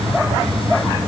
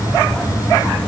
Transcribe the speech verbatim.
(no speech)